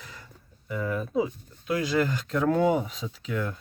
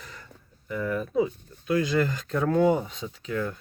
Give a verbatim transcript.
Е, ну, той же кермо, все-таки